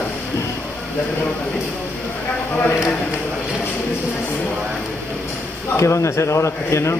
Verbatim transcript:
¿Qué van a hacer ahora que tienen?